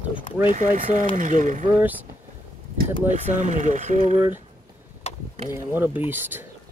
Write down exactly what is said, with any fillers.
Those brake lights on when you go reverse, headlights on when you go forward. Man, what a beast.